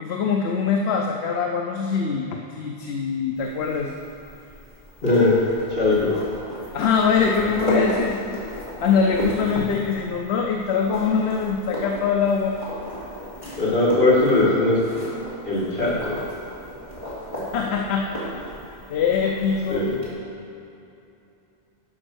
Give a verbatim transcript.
Y fue como que un mes para sacar agua, no sé si, si, si te acuerdas. Eh, chale. Ah, vale, ¿qué fue eso? Ándale, justamente que se inundó y tardó como un mes en sacar todo el agua. Pero por eso le decimos el chat. Épico. Sí.